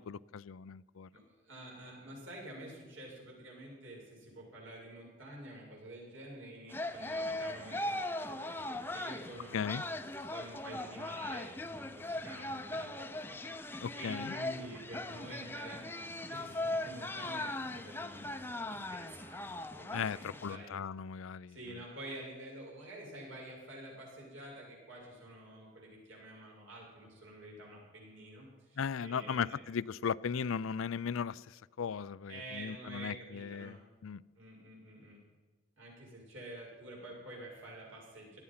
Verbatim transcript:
l'occasione ancora. Ah, ah, ma sai che a me è successo praticamente, se si può parlare di montagna, una cosa del genere in India, Hey, go! All perché io right. sono Okay, Rising them up sono for the paesino. pride. Doing good. We got a couple of good shooters here. okay. Hey, who's it gonna be? Number nine. Number nine. All right. Eh, troppo lontano magari. Sì, no, poi a livello magari sai vai a fare la passeggiata che qua ci sono quelle che chiamiamo Alpi, ma sono in verità un Appennino, Eh, no, no, ma infatti ehm dico sull'Appennino non è nemmeno la stessa cosa, perché eh, comunque non non è è capito, che no. mh. Mh, mh, mh, mh. Anche se c'è l'altura, poi poi vai a fare la passeggia